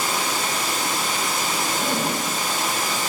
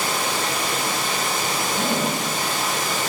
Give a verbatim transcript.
(no speech)